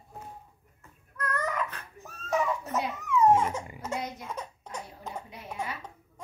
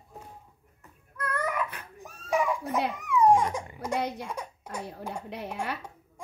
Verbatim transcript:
Udah. Udah. Udah aja. Ayo, udah udah ya.